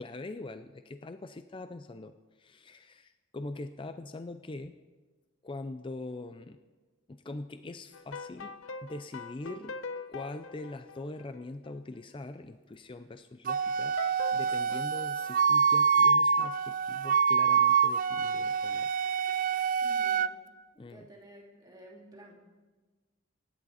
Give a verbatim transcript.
clave igual, es que algo así estaba pensando. Como que estaba pensando que cuando, como que es fácil decidir cuál de las dos herramientas utilizar, intuición versus lógica, dependiendo de si tú ya tienes un objetivo claramente definido o Ujú. Ya no. Mm, tener eh, un plan.